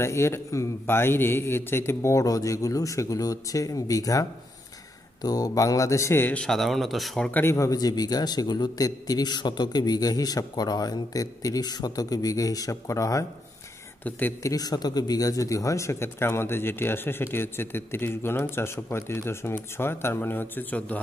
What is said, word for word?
এর বাইরে এর চাইতে বড় যেগুলো সেগুলো হচ্ছে বিঘা। তো বাংলাদেশে সাধারণত সরকারিভাবে যে বিঘা সেগুলো তেত্রিশ শতকে বিঘা হিসাব করা হয়, তেত্রিশ শতকে বিঘা হিসাব করা হয়। তো তেত্রিশ শতকে বিঘা যদি হয় সেক্ষেত্রে আমাদের যেটি আসে সেটি হচ্ছে তেত্রিশ গুণন চারশো পঁয়ত্রিশ দশমিক ছয়, তার মানে হচ্ছে চোদ্দ